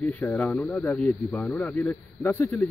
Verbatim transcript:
شاعرانو لا دا غي دیوانو لا غي دا څه